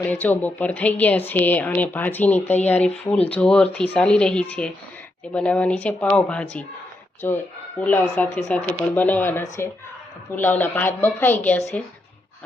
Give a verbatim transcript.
આપણે જો બપોર થઈ ગયા છે અને ભાજીની તૈયારી ફૂલ જોરથી ચાલી રહી છે। તે બનાવવાની છે પાઉંભાજી। જો પુલાવ સાથે સાથે પણ બનાવવાના છે। પુલાવના ભાત બફાઈ ગયા છે